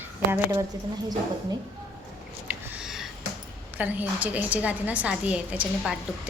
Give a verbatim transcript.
या बेडवरती तर नाही झोपत मी, कारण ह्याची ह्याची गादी ना साधी आहे, त्याच्याने पाठ दुखते.